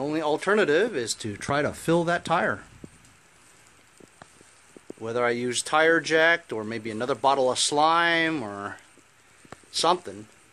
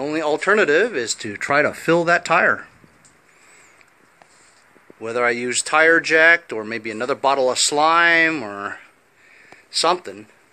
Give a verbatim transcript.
Only alternative is to try to fill that tire. Whether I use tire jack or maybe another bottle of slime or something,